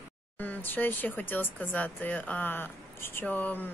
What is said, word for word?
Що я ще хотіла сказати, що